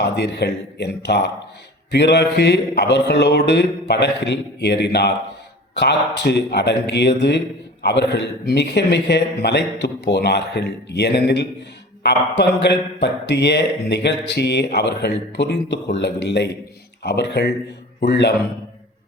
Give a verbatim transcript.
ஆதீர்கள் என்றார். பிறகு அவர்களோடு படகில் ஏறினார். காற்று அடங்கியது. அவர்கள் மிக மிக மலைத்து போனார்கள். ஏனெனில் அப்பங்கள் பற்றிய நிகழ்ச்சியை அவர்கள் புரிந்து கொள்ளவில்லை. அவர்கள் உள்ளம்